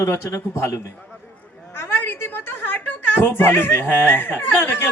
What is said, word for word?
রচনা খুব ভালো মেয়ে, আমার রীতিমতো হার্টও কাঁপছে, খুব ভালো মেয়ে। হ্যাঁ না না